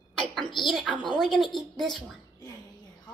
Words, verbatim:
I, I'm eating. I'm only gonna eat this one.